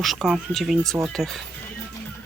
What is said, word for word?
Łóżko dziewięć złotych.